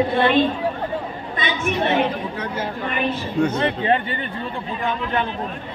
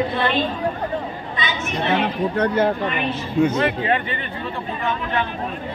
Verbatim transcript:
ફોટા જ